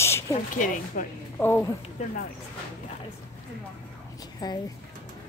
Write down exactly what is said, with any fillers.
I'm kidding, but oh, they're not expired yet. Okay.